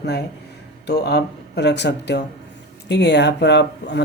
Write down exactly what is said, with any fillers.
है तो आप रख सकते हो। ठीक है, यहाँ पर आप